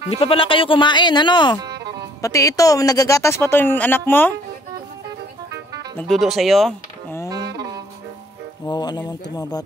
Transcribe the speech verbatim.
Hindi pa pala kayo kumain, ano? Pati ito, nagagatas pa to yung anak mo? Nagdudo sa'yo? Ah. Wow, ano naman ito mga bata.